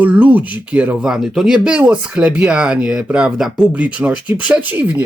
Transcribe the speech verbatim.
ludzi kierowany. To nie było schlebianie, prawda, publiczności, przeciwnie.